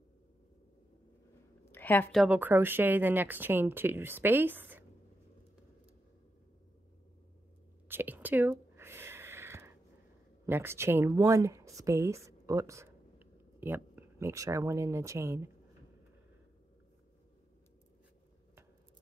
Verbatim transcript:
half double crochet the next chain two space, chain two, next chain one space, whoops, yep, make sure I went in the chain,